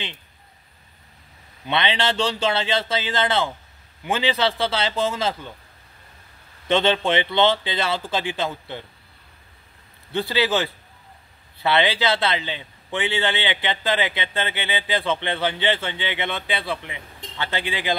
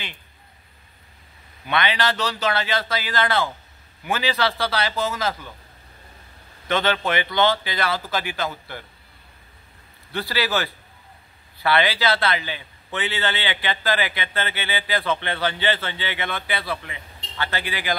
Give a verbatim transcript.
मायना दोन तोंडाची आसता ही जाणा हांव, मनीस आसता तो हांवें पळोवंक नासलो. तो जर पळयतलो तेजें हांव तुका दितां उत्तर. दुसरी गोश्ट, शाळेचें आतां हाडलें. पयलीं जाली एक्यात्तर एक्यात्तर केले ते सोंपले, संजय संजय केलो ते सोंपले. आतां कितें केलां?